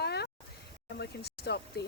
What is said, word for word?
and we can stop the